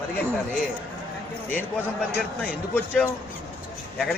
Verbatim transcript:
పరిగెట్టాలి. దేనికోసం పరిగెడుతున్నావు? ఎందుకు వచ్చావు? ఎక్కడికి